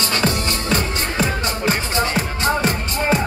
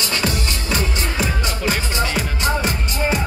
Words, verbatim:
คนนี้หุ่นดีนะ